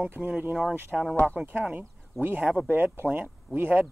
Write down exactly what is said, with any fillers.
community in Orangetown and Rockland County, we have a bad plant. We had